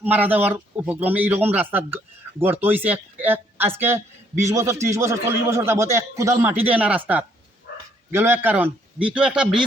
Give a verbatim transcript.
মারা দেওয়ার উপক্রমে এইরকম রাস্তাত গর্ত হয়েছে। এক এক আজকে বিশ বছর ত্রিশ বছর চল্লিশ বছর যাবতে এক কোদাল মাটি দেয় না রাস্তাত গেল এক কারণ। দ্বিতীয় একটা ব্রিজ